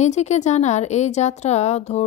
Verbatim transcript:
নিজেকে জানার এই যাত্রা ধৈর্য